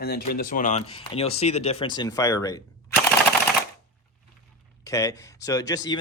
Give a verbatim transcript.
and then turn this one on, and you'll see the difference in fire rate. Okay, so just even